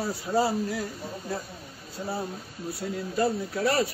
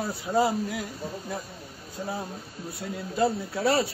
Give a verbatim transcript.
सलाम ने सलाम मुसलिम दल ने करा